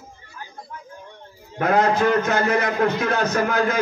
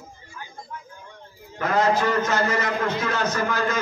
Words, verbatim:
बराच चाललेल्या कुस्तीला समाज